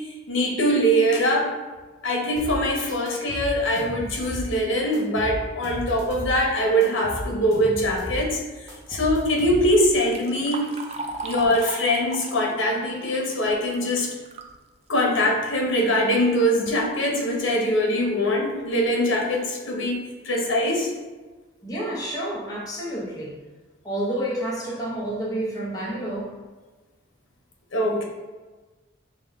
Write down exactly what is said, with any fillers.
Need to layer up. I think for my first layer, I would choose linen, but on top of that, I would have to go with jackets. So, can you please send me your friend's contact details so I can just contact him regarding those jackets, which I really want, linen jackets to be precise? Yeah, sure, absolutely. Although it has to come all the way from Bangalore. Okay.